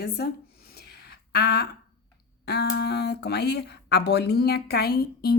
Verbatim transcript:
A, a, como aí? A bolinha cai em